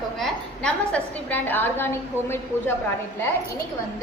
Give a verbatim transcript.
நம்ம Sashti brand organic homemade Pooja ப்ராடக்ட்ல இன்னைக்கு வந்து